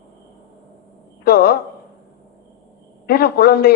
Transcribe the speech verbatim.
so சிறு குழந்தை